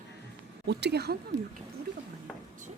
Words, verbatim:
어떻게 하나 이렇게 뿌리가 많이 났지?